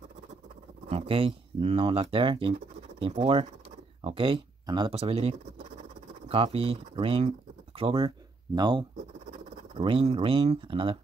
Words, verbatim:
Okay, no luck there. Game, game four. Okay, another possibility. Coffee, ring, clover. No. Ring, ring. Another